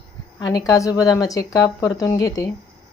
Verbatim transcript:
आणि काजू बदामाचे काप परतून घेते.